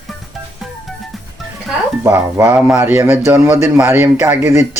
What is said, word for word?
বাবা মারিয়ামের জন্মদিন, মারিয়ামকে আগে দিচ্ছ।